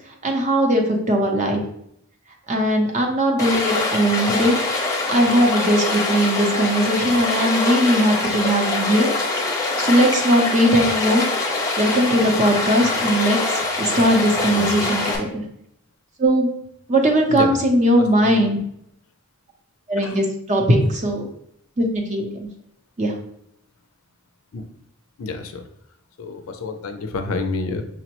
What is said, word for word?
and how they affect our life. And I'm not doing it alone today. I have a guest with me in this conversation, and I'm really happy to have him here. So let's not wait anymore. Welcome to the podcast, and let's start this conversation together. So, whatever Yeah. comes in your mind during this topic, so definitely you can. Yeah. Yeah, sure. So first of all, thank you for having me here.